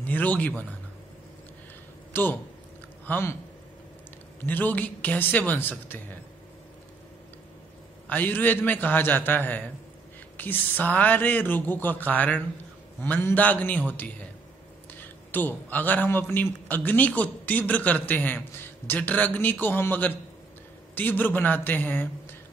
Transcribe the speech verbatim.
निरोगी बनाना। तो हम निरोगी कैसे बन सकते हैं? आयुर्वेद में कहा जाता है कि सारे रोगों का कारण मंदाग्नि होती है। तो अगर हम अपनी अग्नि को तीव्र करते हैं, जठराग्नि को हम अगर तीव्र बनाते हैं,